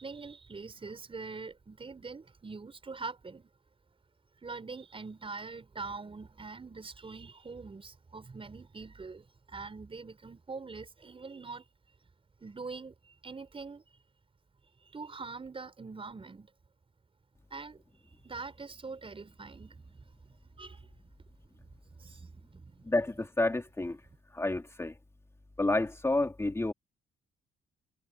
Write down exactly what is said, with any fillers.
happening in places where they didn't used to happen, flooding entire town and destroying homes of many people, and they become homeless even not doing anything to harm the environment. And that is so terrifying. That is the saddest thing, I would say. Well, I saw a video